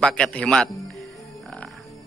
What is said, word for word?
paket hemat.